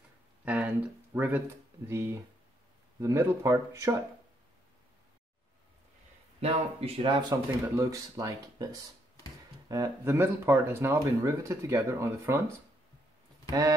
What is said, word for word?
and rivet the, the middle part shut. Now you should have something that looks like this. Uh, the middle part has now been riveted together on the front, and